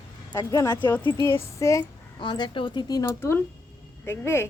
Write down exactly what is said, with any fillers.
একজন আছে, অতিথি এসছে আমাদের, একটা অতিথি নতুন, দেখবে